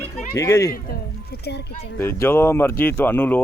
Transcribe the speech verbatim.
ਠੀਕ ਹੈ ਜੀ। ਤੇ ਜਦੋਂ ਮਰਜ਼ੀ ਤੁਹਾਨੂੰ ਲੋੜ